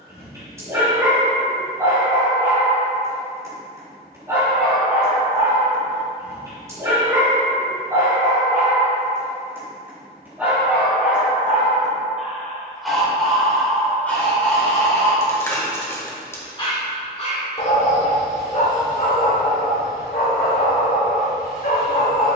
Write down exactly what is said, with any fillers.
(no speech)